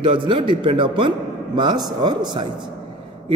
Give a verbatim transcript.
does not depend upon mass or size.